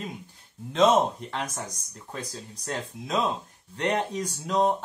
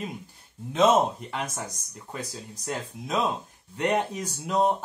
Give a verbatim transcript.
him. No, he answers the question himself. No, there is no